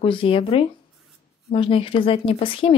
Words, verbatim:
зебры. Можно их вязать не по схеме,